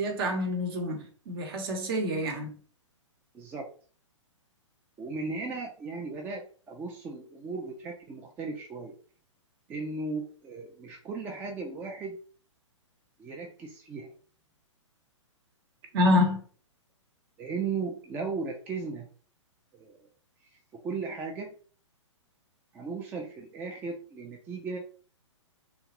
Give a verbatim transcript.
يقطع من اللزوم بحساسية يعني. بالظبط. ومن هنا يعني بدأت أبص الأمور بشكل مختلف شوية، إنه مش كل حاجة الواحد يركز فيها. آه. لأنه لو ركزنا في كل حاجة هنوصل في الآخر لنتيجة